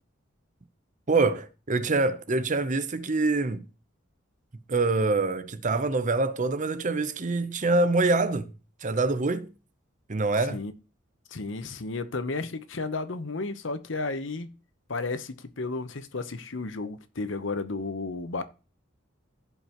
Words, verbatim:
Pô, eu tinha, eu tinha visto que, ah, que tava a novela toda, mas eu tinha visto que tinha moiado, tinha dado ruim, e não era? Sim, sim, sim. Eu também achei que tinha dado ruim, só que aí parece que pelo. Não sei se tu assistiu o jogo que teve agora do